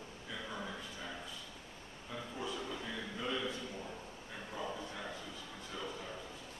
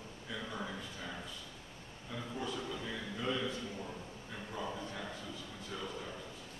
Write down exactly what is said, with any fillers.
in earnings tax. And of course, it would mean millions more in property taxes and sales taxes.